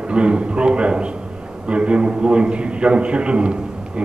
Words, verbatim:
doing programs where they were going to young children